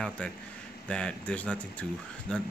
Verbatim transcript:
out that that there's nothing to not